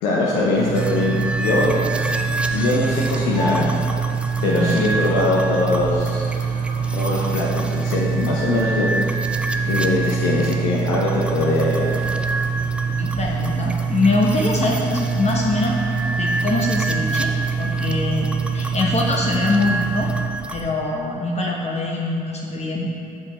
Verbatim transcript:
Claro, está bien, está muy bien. Yo, yo no sé cocinar, pero sí he probado todos, todos los platos. Sé más o menos qué ingredientes tiene, así que algo te podría ayudar. Perfecto. Me gustaría saber más o menos de cómo se ceviche, porque en fotos se ve muy rico, pero nunca lo probé y no supe bien